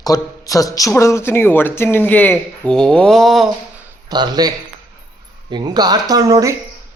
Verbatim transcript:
ಕೊಟ್ಟು ಸಚ್ಚು ಬಿಡೋರ್ತೀನಿ, ಹೊಡ್ತೀನಿ ನಿನಗೆ. ಓ ತರಲೆ ಹೆಂಗೆ ಆಡ್ತಾಳೆ ನೋಡಿ.